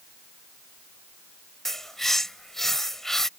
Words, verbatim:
(no speech)